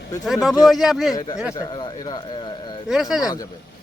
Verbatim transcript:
বাবু ওই যে আপনি এই রাস্তা এই রাস্তা যাবে